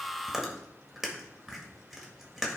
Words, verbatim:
(no speech)